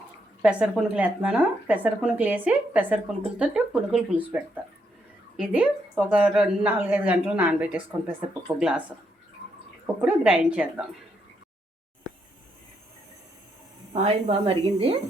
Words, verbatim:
పెసర పునుకులు వేస్తున్నాను. పెసర పునుకులు వేసి పెసర పునుకులతో పునుకులు పులుసు పెడతాను. ఇది ఒక రెండు నాలుగైదు గంటలు నానబెట్టేసుకొని పెసరపప్పు గ్లాసు. ఇప్పుడు గ్రైండ్ చేద్దాం. ఆయిల్ బాగా మరిగింది.